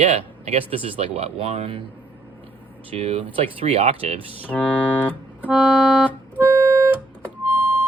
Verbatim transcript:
Yeah, I guess this is like what, one, two, it's like three octaves.